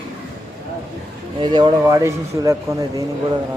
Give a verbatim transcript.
ఇది ఎవడో వాడేసి షూ లెక్కునే దీనికి కూడా